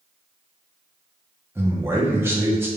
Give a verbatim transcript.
And why do you say it's